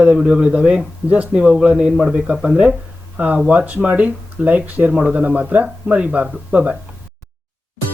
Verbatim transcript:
ವಿಡಿಯೋಗಳಿದ್ದಾವೆ. Just ನೀವು ಅವುಗಳನ್ನು ಏನು ಮಾಡಬೇಕಪ್ಪ ಅಂದರೆ ವಾಚ್ ಮಾಡಿ ಲೈಕ್ ಶೇರ್ ಮಾಡೋದನ್ನು ಮಾತ್ರ ಮರಿಬಾರ್ದು. ಬಾಯ್.